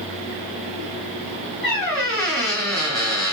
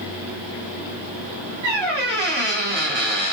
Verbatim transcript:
(no speech)